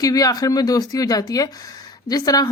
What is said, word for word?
की भी आखिर में दोस्ती हो जाती है। जिस तरह